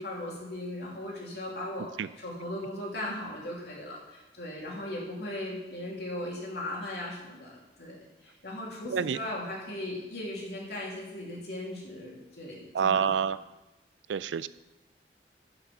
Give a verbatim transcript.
块螺丝钉，然后我只需要把我手头的工作干好了就可以了。对，然后也不会别人给我一些麻烦呀什么的，对。然后除那你此之外，我还可以业余时间干一些自己的兼职，对，挺好的。啊，确实。